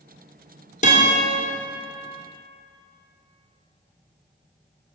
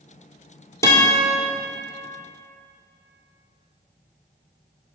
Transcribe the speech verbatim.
(no speech)